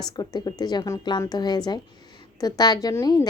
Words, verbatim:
কাজ করতে করতে যখন ক্লান্ত হয়ে যায়, তো তার জন্যই